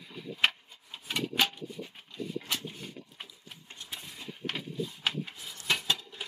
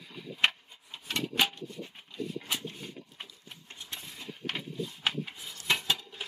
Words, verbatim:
(no speech)